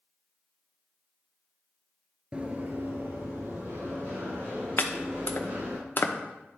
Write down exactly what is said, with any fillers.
(no speech)